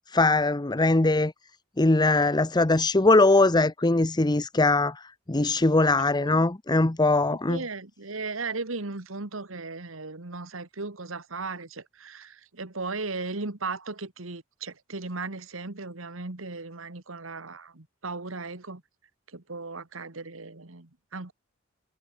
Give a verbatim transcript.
fa- rende il- la strada scivolosa e quindi si rischia di scivolare, no? È un po'... mm, Sì, e, e arrivi in un punto che non sai più cosa fare, cioè, e poi eh, l'impatto che ti, cioè, ti rimane sempre, ovviamente rimani con la paura, ecco, che può accadere